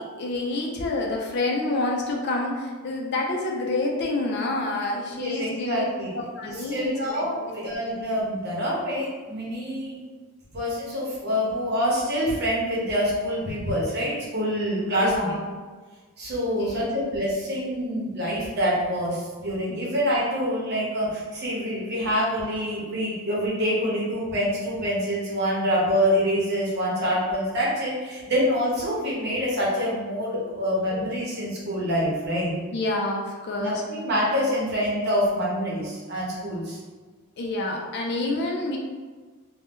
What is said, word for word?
each other. The friend wants to come. That is a great thing, na. She Yes, is giving exactly. the money. Still It's now, very great. uh, the, there are many, many persons of uh, who are still friend with their school peoples, right? School Yeah. classmates. So such a blessing life that was during. Even I told like, uh, see, we, we have only we uh, we take only two pens, two pencils, one rubber, erasers, one sharpens. That's it. Then also we made a, such a more uh, memories in school life, right? Yeah, of course. Nothing matters in front of memories and schools. Yeah, and even